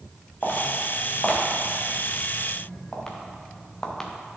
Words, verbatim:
(no speech)